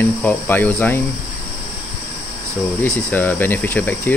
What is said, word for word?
called Biozyme. So this is a beneficial bacteria